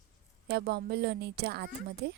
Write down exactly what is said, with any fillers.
या बॉम्बे लोणीच्या आतमध्ये